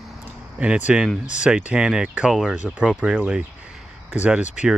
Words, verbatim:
and it's in satanic colors appropriately, because that is pure